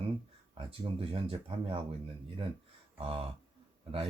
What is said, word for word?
지금도 현재 판매하고 있는 이런 어, 라이브